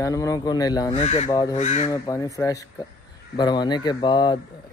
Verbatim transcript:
जानवरों को नहलाने के बाद हौज़ियों में पानी फ्रेश भरवाने के बाद